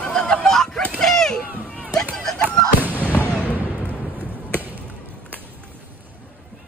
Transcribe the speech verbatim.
This is a democracy! This is a democracy!